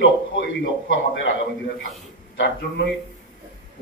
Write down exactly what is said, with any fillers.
লক্ষ্য এই লক্ষ্য আমাদের আগামী দিনে থাকবে, যার জন্যই